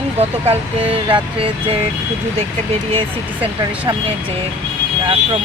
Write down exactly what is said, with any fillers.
গতকালকে রাত্রে যে পুজো দেখতে বেরিয়ে সিটি সেন্টারের সামনে যে আক্রমণ